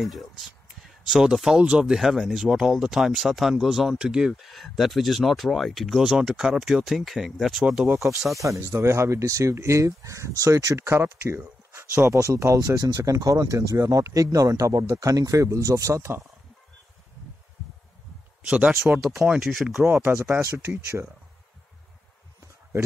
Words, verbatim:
angels. So the fowls of the heaven is what all the time Satan goes on to give, that which is not right. It goes on to corrupt your thinking. That's what the work of Satan is. The way how it deceived Eve, so it should corrupt you. So Apostle Paul says in Second Corinthians, we are not ignorant about the cunning fables of Satan. So that's what the point. You should grow up as a pastor teacher.